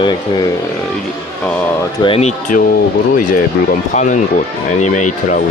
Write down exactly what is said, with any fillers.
그 어, 저 애니 쪽으로 이제 물건 파는 곳 애니메이트라고